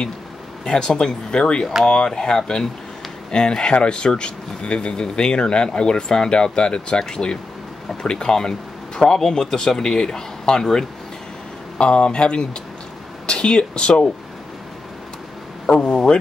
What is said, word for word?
had something very odd happen, and had I searched the, the, the internet, I would have found out that it's actually a pretty common problem with the seventy-eight hundred. Um, having T so originally